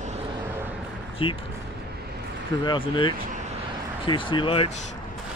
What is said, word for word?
Jeep two thousand eight K C lights.